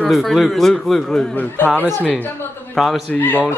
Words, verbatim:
Luke, Luke, Luke, Luke, Luke, Luke, promise me. Promise me you won't